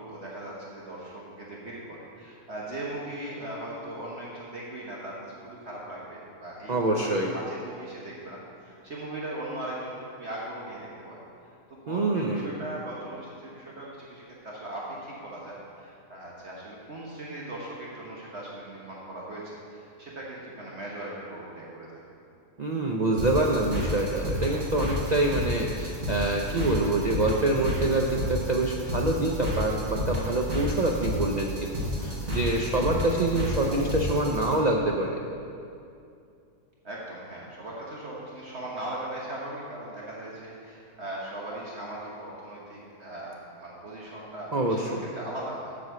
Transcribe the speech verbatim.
দেখা যাচ্ছে যে দর্শককে যে ভিড় করে। আ যে মুভি আ হয়তো অন্য একজন দেখবেই না, তার কাছে খুবই খারাপ লাগবে। বা এই মুভিটার অবশ্যই। বাজেট মুভি সে দেখবে না। সেই মুভিটা অন্য আরেকজন খুবই আগ্রহ নিয়ে দেখতে পারে। তো বড়দের হুম, বিষয়টা বা চলচ্চিত্রের বিষয়টাও কিছু, কিছু ক্ষেত্রে আসলে আপেক্ষিক বলা যায়। আ যে আসলে কোন শ্রেণীর দর্শকের জন্য সেটা আসলে নির্মাণ করা হয়েছে, সেটা কিন্তু এখানে মেজর একটা রোল প্লে করে থাকে। হুম, বুঝতে পারলাম বিষয়টা। এটা কিন্তু অনেকটাই মানে অ্যা কি বলবো যে গল্পের মধ্যে গেলে কিন্তু একটা বেশ ভালো দিক আবার একটা ভালো কৌশল আপনি বললেন কিন্তু। যে সবার কাছেই কিন্তু সব জিনিসটা সমান নাও লাগতে পারে। একদম হ্যাঁ, সবার কাছে সব জিনিস সমান না লাগাটাই স্বাভাবিক। কারণ দেখা যায় যে আ সবারই সামাজিক অর্থনৈতিক আ মানে পজিশনটা বেশিরভাগ অবশ্যই। ক্ষেত্রে আলাদা হয়।